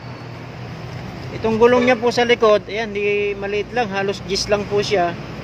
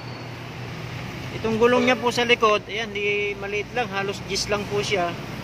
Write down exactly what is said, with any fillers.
Itong gulong niya po sa likod, ayan, di maliit lang, halos gis lang po siya.